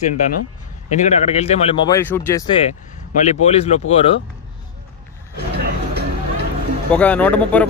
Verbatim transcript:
తింటాను, ఎందుకంటే అక్కడికి వెళ్తే మళ్ళీ మొబైల్ షూట్ చేస్తే మళ్ళీ పోలీసులు ఒప్పుకోరు. ఒక నూట ముప్పై రూపాయలు